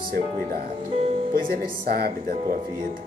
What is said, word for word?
seu cuidado, pois Ele sabe da tua vida.